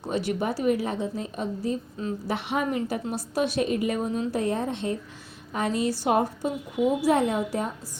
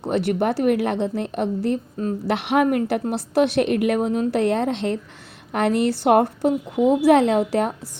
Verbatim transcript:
अजिबात वेळ लागत नाही. अगदी दहा मिनटात मस्त अशा इडल्या बनवून तयार आहेत आणि सॉफ्ट पण खूप झाल्या होत्या.